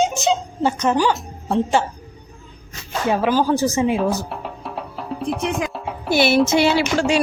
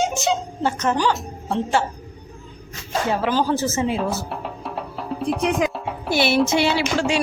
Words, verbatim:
నా కర్మ అంతా. ఎవరి మొహం చూసాను ఈరోజు. ఏం చేయాలి ఇప్పుడు దీన్ని?